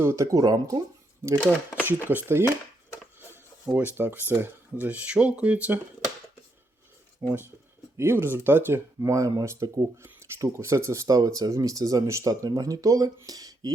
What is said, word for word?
таку рамку, яка чітко стає. Ось так все защолкується. Ось. І в результаті маємо ось таку штуку. Все це ставиться в місце замість штатної магнітоли.